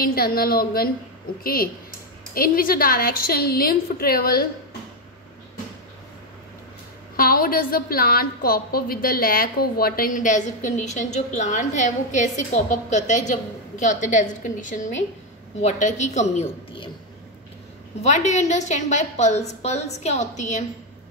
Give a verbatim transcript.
internal organ, okay, in which direction lymph travel. How does the plant cope up with the lack of water in desert condition? जो plant है वो कैसे cope up करता है जब क्या होता है desert condition में water की कमी होती है. What do you understand by pulse? Pulse क्या होती है?